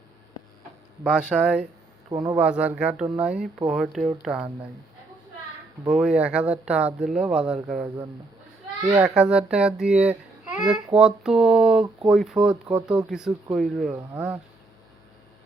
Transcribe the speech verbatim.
বাসায় কোনো বাজার ঘাটও নাই, পকেটেও টাকা নাই। বউ এক হাজার টাকা দিল বাজার করার জন্য। এই এক হাজার টাকা দিয়ে যে কত কৈফত কত কিছু কইল। হ্যাঁ,